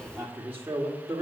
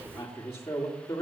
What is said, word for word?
After his farewell, the